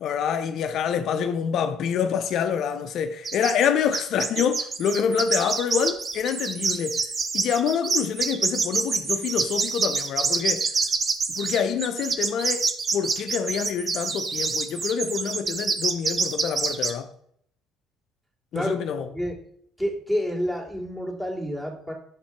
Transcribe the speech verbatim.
¿verdad? Y viajar al espacio como un vampiro espacial, ¿verdad? No sé. Era, era medio extraño lo que me planteaba, pero igual era entendible. Y llegamos a la conclusión de que después se pone un poquito filosófico también, ¿verdad? Porque, porque ahí nace el tema de por qué querrías vivir tanto tiempo. Y yo creo que es por una cuestión de, de un miedo importante a la muerte, ¿verdad? Claro, ¿qué, qué, ¿qué es la inmortalidad?